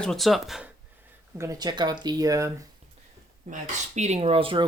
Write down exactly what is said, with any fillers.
What's up? I'm gonna check out the uh, Max speeding rods real